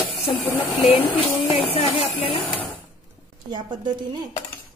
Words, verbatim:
संपूर्ण प्लेन फिरवून घ्यायचं आहे आपल्याला या पद्धतीने।